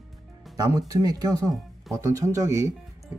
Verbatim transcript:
나무 틈에 껴서 어떤 천적이